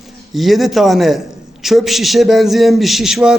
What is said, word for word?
yedi tane çöp şişe benzeyen bir şiş var.